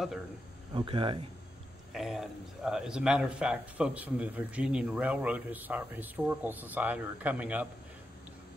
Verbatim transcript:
Southern. Okay. And uh, as a matter of fact, folks from the Virginian Railroad Histor- Historical Society are coming up